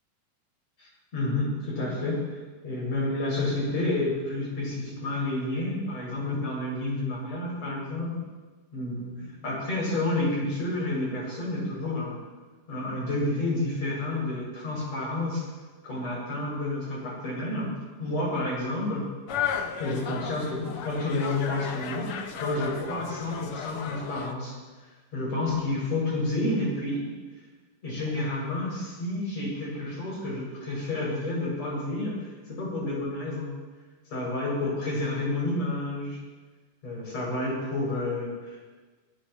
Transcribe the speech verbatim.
Mmh, tout à fait et même la société est plus spécifiquement liée, par exemple, dans le lien du mariage, par exemple. Mmh. Après, selon les cultures et les personnes, il y a toujours un un un degré différent de transparence qu'on attend de notre partenaire. Moi, par exemple, j'ai conscience que quand on est en relation, moi, je crois à cent pour cent transparence. Je pense qu'il faut tout dire et puis, généralement, si j'ai quelque chose que je préférerais ne pas dire, c'est pas pour des bonnes raisons. Ça va être pour préserver mon image, heu, ça va être pour, heu